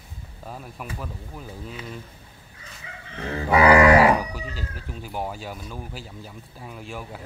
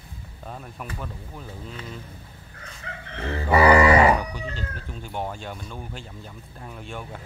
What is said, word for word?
đó nên không có đủ lượng đồ thức ăn đâu cô chú chị. Nói chung thì bò giờ mình nuôi phải dặm dặm thức ăn nào vô rồi.